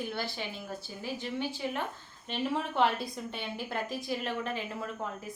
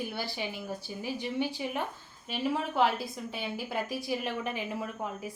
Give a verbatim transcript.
Silver shining వచ్చింది. జుమ్మిచ్చులో రెండు మూడు క్వాలిటీస్ ఉంటాయండి. ప్రతి చీరలో కూడా రెండు మూడు క్వాలిటీస్